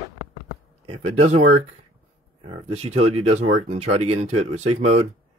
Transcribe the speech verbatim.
If it doesn't work, or if this utility doesn't work, then try to get into it with safe mode